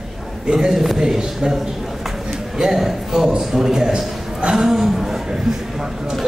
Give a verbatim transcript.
It has a face, but yeah, of course, nobody cares. Um,